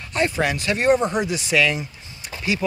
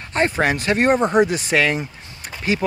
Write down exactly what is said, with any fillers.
Hi friends, have you ever heard this saying, people